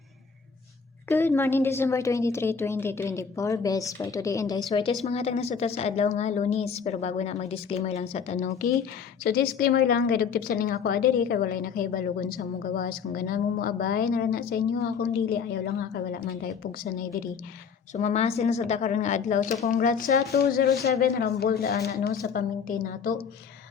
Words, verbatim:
Good morning, December twenty-three, twenty twenty-four. Best for today and I swertes mga tag nasuta sa adlaw nga Lunes. Pero bago na mag-disclaimer lang sa tanuki. So disclaimer lang, gadug tipsan ning ako adiri kay walay na kay balugon sa mong gawas. Kung ganan mo moabay narana sa inyo akong dili ayaw lang nga kay wala man tayo pugsa na diri. So mamasin na sa karon nga adlaw. So congrats sa two oh seven Rumble na ano sa paminti nato.